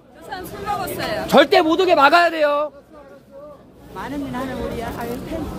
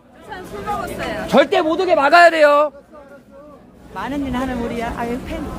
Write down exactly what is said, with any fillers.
절대 못 오게 막아야 돼요. 많은 일 하는 우리야. 아유, 팬.